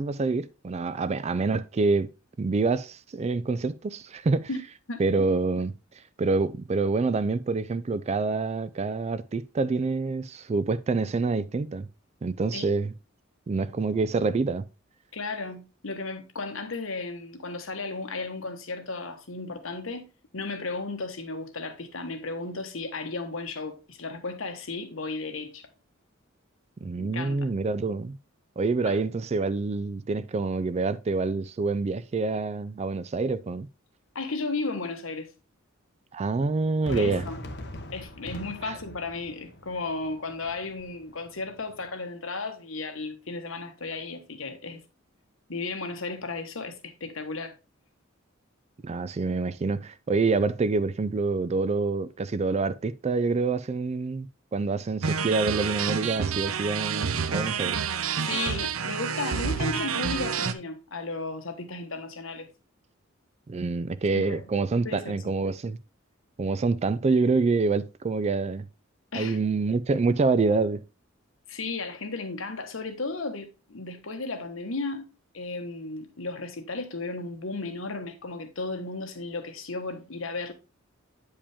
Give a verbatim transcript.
vas a vivir. Bueno, a, a menos que vivas en conciertos. Pero, pero, pero bueno, también, por ejemplo, cada, cada artista tiene su puesta en escena distinta. Sí, Entonces, no es como que se repita. claro. Lo que me, cuan- antes de cuando sale algún, hay algún concierto así importante, no me pregunto si me gusta el artista, me pregunto si haría un buen show. Y si la respuesta es sí, voy derecho. Me Mm, encanta. mira tú. Oye, pero ahí Ah, entonces igual tienes como que pegarte igual su buen viaje a, a Buenos Aires, pues, ¿no? ah, es que yo vivo en Buenos Aires. Ah, Por ya, eso. ya. Es, es muy fácil para mí. Es como cuando hay un concierto, saco las entradas y al fin de semana estoy ahí. Así que es vivir en Buenos Aires para eso es espectacular. Ah, sí, me imagino. Oye, y aparte que, por ejemplo, todos los, casi todos los artistas, yo creo, hacen, cuando hacen su gira por Latinoamérica, sí o sí a, a Buenos Aires. Sí, me gusta, me gusta mucho el público argentino, a los artistas internacionales. Mm, es que Siempre como son, estoy ta- eh, como sensible. son, como son tantos, yo creo que igual como que hay mucha, mucha variedad. Sí, a la gente le encanta. Sobre todo de- después de la pandemia, em, los recitales tuvieron un boom enorme. Es como que todo el mundo se enloqueció por ir a ver